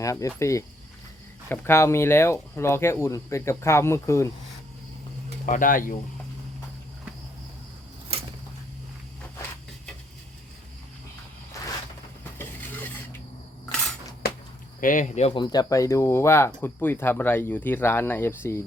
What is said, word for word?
นะครับ เอฟ ซี กับข้าวมีแล้วรอแค่อุ่นเป็นกับข้าวเมื่อคืนพอได้อยู่โอเคเดี๋ยวผมจะไปดูว่าคุณปุ้ยทำอะไรอยู่ที่ร้านนะ เอฟ ซี